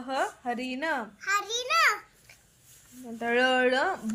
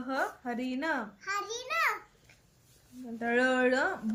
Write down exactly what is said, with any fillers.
ह हरिण हरिण दळण